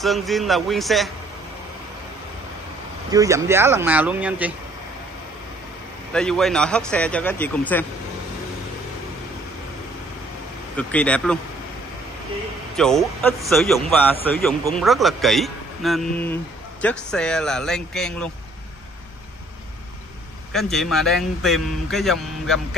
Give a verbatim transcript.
Sơn zin là nguyên xe, chưa giảm giá lần nào luôn nha anh chị. Đây Duy quay nội thất xe cho các chị cùng xem, cực kỳ đẹp luôn. Chủ ít sử dụng và sử dụng cũng rất là kỹ nên chất xe là len keng luôn. Các anh chị mà đang tìm cái dòng gầm